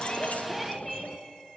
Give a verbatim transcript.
(no speech)